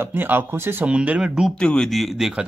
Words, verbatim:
अपनी आंखों से समुद्र में डूबते हुए देखा था।